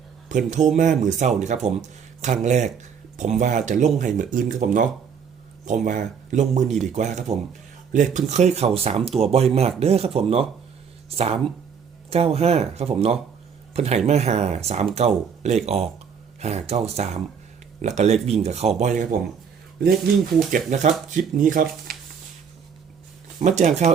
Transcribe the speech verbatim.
เพิ่นโทรมามื้อเช้านี่ครับผมครั้งแรกผมว่าจะลงให้มื้ออื่นครับผมเนาะผมว่าลงมื้อนี้ดีกว่าครับผมเลขเพิ่นเคยเข้าสามตัวบ่อยมากเด้อครับผมเนาะสามเก้าห้าครับผมเนาะเพิ่นให้มาห้าสามเก้าเลขออกห้าเก้าสามแล้วก็เลขวิ่งก็เข้าบ่อยครับผมเลขวิ่งภูเก็ตนะครับคลิปนี้ครับมาแจ้งข่าว